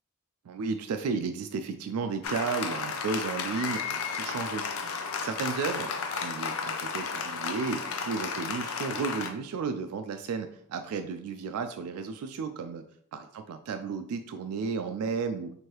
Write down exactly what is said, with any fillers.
Oui, tout à fait. Il existe effectivement des cas où un buzz en ligne a tout changé. Certaines œuvres qui ont été publiées et surtout reconnues sont revenues sur le devant de la scène après être devenues virales sur les réseaux sociaux, comme euh, par exemple un tableau détourné en mème ou